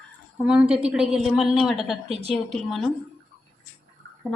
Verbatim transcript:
म्हणून ते तिकडे गेले. मला नाही वाटत ते जेवतील म्हणून.